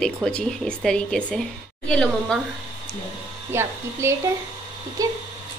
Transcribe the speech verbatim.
देखो जी इस तरीके से। ये लो मम्मा, ये आपकी प्लेट है, ठीक है।